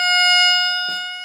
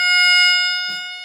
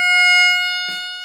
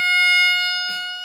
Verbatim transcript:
(no speech)